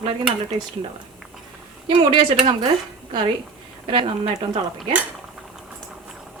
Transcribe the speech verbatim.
വളരെ നല്ല ടേസ്റ്റ് ഉണ്ടാവുക. ഈ മൂടി വെച്ചിട്ട് നമുക്ക് കറി നന്നായിട്ടൊന്ന് തിളപ്പിക്കാം.